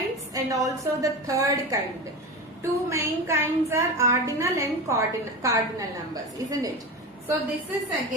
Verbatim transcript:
and also the third kind. Two main kinds are ordinal and cardinal, cardinal numbers, isn't it? So this is again